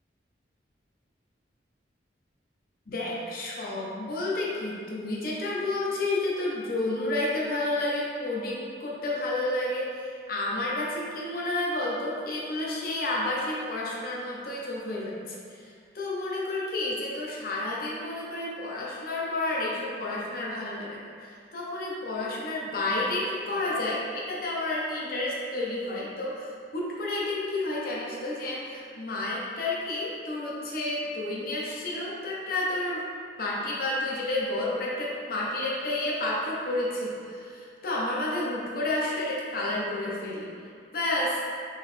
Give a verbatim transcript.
দেখ, সব বলতে কি, তুই যেটা বলছিস যে তোর ড্রোন উড়াইতে ভালো লাগে, কোডিং করতে ভালো লাগে, আমার কাছে কি মনে হয় বলতো, এগুলো সেই আবাসিক পড়াশোনার মতোই চোখ হয়ে যাচ্ছে। তো মনে কর কি যে তোর সারাদিন মনে করে পড়াশোনার পর আর এইসব পড়াশোনার ভালো লাগে না, তখন এই পড়াশোনার বাইরে কি করা যায় এটাতে আমার আর কি ইন্টারেস্ট তৈরি হয়। তো হুট করে একদিন কি হয় জানিস তো, যে মা একটা আর কি তোর হচ্ছে দই নিয়ে আসছিল, তো একটা তোর বাটি বা তুই যেটাই বল, ওটা একটা মাটির একটা ইয়ে পাত্র পড়েছিল। তো আমার মাথায় হুট করে আসলে এটাকে কালার করে ফেলি, ব্যাস।